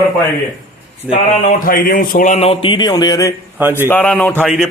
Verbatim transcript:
ਪਾਏ ਗਏ ਸਤਾਰਾਂ ਨੌ ਅਠਾਈ ਦੇ, ਸੋਲਾਂ ਨੌ ਤੀਹ ਦੇ ਆਉਂਦੇ ਇਹਦੇ। ਹਾਂਜੀ, ਸਤਾਰਾਂ ਨੌ ਅਠਾਈ ਦੇ